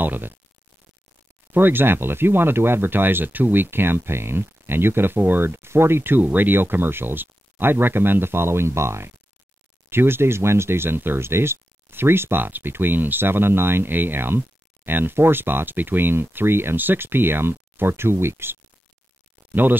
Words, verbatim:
out of it. For example, if you wanted to advertise a two-week campaign and you could afford forty-two radio commercials, I'd recommend the following buy. Tuesdays, Wednesdays, and Thursdays, three spots between seven and nine a m and four spots between three and six p m for two weeks. Notice